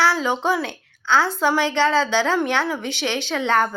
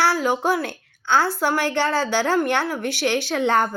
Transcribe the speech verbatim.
લોકોને આ સમયગાળા દરમિયાન વિશેષ લાભ